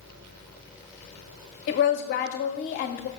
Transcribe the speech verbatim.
It rose gradually and with